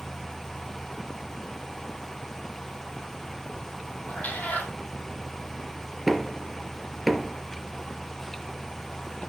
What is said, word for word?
(no speech)